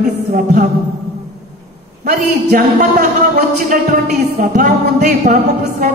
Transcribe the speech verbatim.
స్వభావం. మరి జన్మతః వచ్చినటువంటి స్వభావం ఉంది, పాపపు స్వభావం.